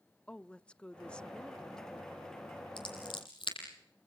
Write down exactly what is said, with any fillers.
Oh, let's go this minute.